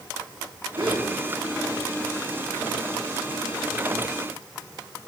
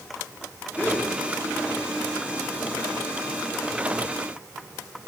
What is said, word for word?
(no speech)